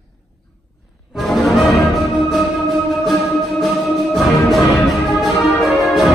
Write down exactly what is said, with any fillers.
(no speech)